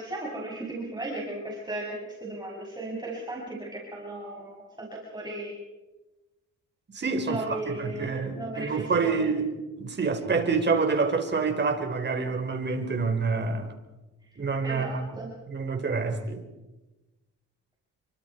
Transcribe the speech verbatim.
Iniziamo con il futuro meglio con queste, con queste domande, sono interessanti perché fanno saltare fuori Sì, son fatti nuovi, perché nuove vengono riflessioni. fuori, sì, aspetti diciamo della personalità che magari normalmente non non Esatto. non noteresti.